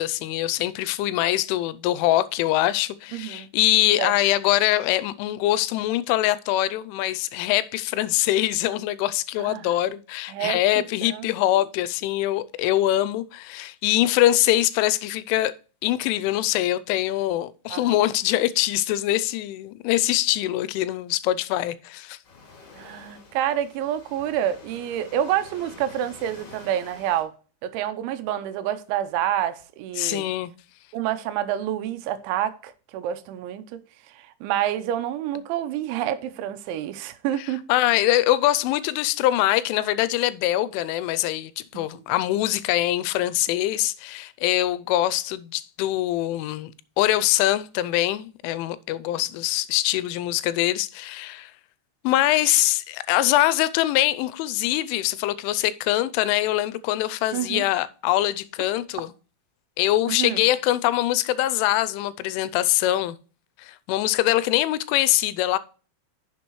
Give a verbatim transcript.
assim, eu sempre fui mais do, do rock, eu acho. Uhum. E aí Certo. agora é um gosto muito aleatório, mas rap francês é um negócio que eu adoro. Rap Rap, hip hop, francês. assim, eu, eu amo. E em francês parece que fica incrível, não sei, eu tenho um Aham. monte de artistas nesse, nesse estilo aqui no Spotify. Cara, que loucura! E eu gosto de música francesa também, na real. Eu tenho algumas bandas, eu gosto das As e Sim. uma chamada Louise Attaque, que eu gosto muito, mas eu não, nunca ouvi rap francês. Ah, eu eu gosto muito do Stromae, que na verdade ele é belga, né? Mas aí, tipo, a música é em francês. Eu gosto de- do Orelsan também. é mu- eu gosto dos estilos de música deles. Mas as artes eu também, inclusive, você falou que você canta, né? Eu lembro quando eu Uhum, fazia aula de canto, eu cheguei uhum. a cantar uma música das As numa apresentação. Uma música dela que nem é muito conhecida.